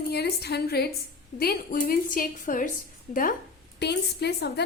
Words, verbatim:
nearest hundreds, then we will check first the tens place of the